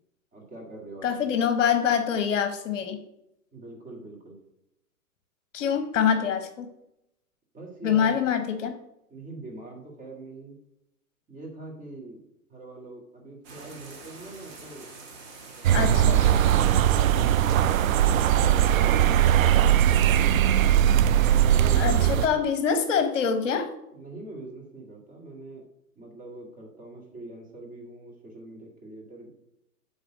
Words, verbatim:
और क्या कर रहे हो आप? काफ़ी दिनों बाद बात हो रही है आपसे मेरी। बिल्कुल, बिल्कुल। क्यों? कहाँ थे आजकल? बस यार, बीमार-विमार थे क्या? नहीं बीमार तो ख़ैर नहीं, ये था कि घर वालों अभी फ़िलहाल घर पे ही है मैं तो घर पे अच्छा, अच्छा। काम कर रहा था तो अच्छा, तो आप बिज़नेस करते हो क्या? नहीं मैं बिज़नेस नहीं करता, मैंने मतलब करता हूँ मैं फ्रीलांसर भी हूँ, सोशल मीडिया क्रिएटर